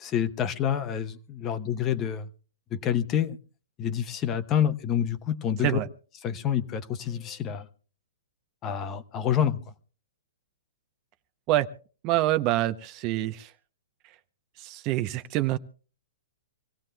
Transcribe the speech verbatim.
ces tâches-là, elles leur degré de de qualité, il est difficile à atteindre et donc du coup, ton C'est degré vrai. de satisfaction, il peut être aussi difficile à à à rejoindre, quoi. Ouais, ouais, ouais, bah, c'est c'est exactement